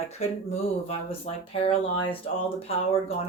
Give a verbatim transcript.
I couldn't move. I was like paralyzed, all the power gone.